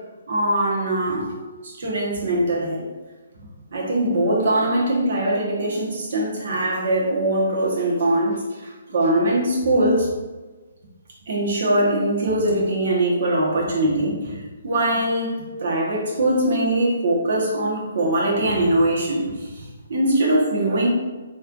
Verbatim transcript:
on uh, students' mental health. I think both government and private education systems have their own pros and cons. Government schools ensure inclusivity and equal opportunity, while private schools mainly focus on quality and innovation. Instead of viewing